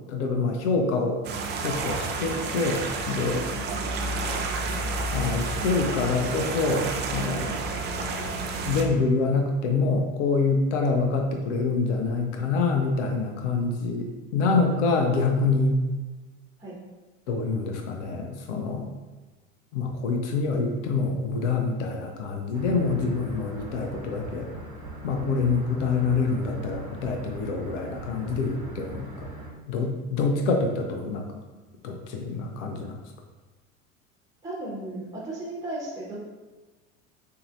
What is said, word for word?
例えばまあ評価をつけてで、低いからこそ全部言わなくてもこう言ったら分かってくれるんじゃないかなみたいな感じなのか、逆にどういうんですかね、そのまあこいつには言っても無駄みたいな感じでも自分の言いたいことだけ、まあこれに答えられるんだったら答えてみろぐらいな感じで言ってるのか、ど, どっちかといったらなんかどっちな感じなんですか？多分私に対してど